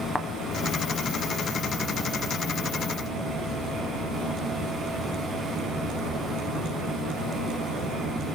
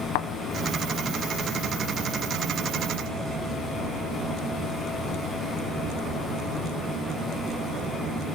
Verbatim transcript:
(no speech)